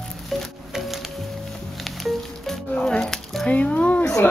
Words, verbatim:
Ahí vamos.